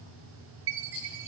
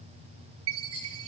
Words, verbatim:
(no speech)